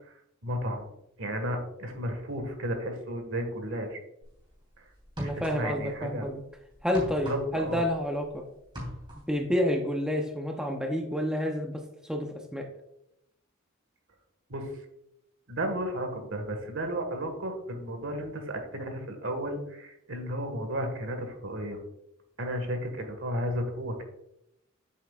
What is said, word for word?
مطعم. يعني انا اسم ملفوف كده تحسه زي الجلاش. مش انا فاهم تحسه يعني قصدك فاهم حاجه قصدك. هل طيب هل ده مربى. له علاقة ببيع الجلاش في مطعم بهيج، ولا هذا بس تصادف اسماء؟ بص، ده ملوش علاقه بده، بس ده له علاقه بالموضوع اللي انت سالتني عليه في الاول، اللي هو موضوع الكائنات الفضائيه. انا شاكك ان طه هذا هو كده.